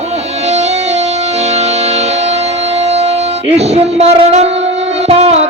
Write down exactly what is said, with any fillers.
स्मरणं